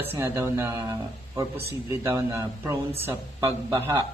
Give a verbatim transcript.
nga daw na or posible daw na prone sa pagbaha